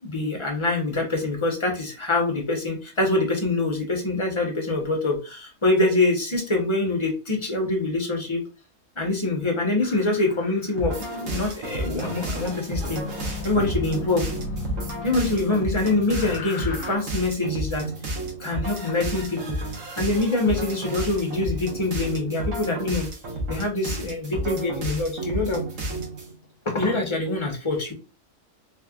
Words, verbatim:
be aligned with that person because that is how the person that's what the person knows. The person that's how the person was brought up. But if there's a system where you know they teach healthy relationship and this thing will help. And then this thing is also a community work, not uh, one, one one person's team. Everybody should be involved. Everybody should be involved in this. And then the media again should pass messages that can help enlighten people. And the media messages should also reduce victim blaming. There are people that you know they have this uh, victim blaming a lot. You know that you know that you are the one at fault. You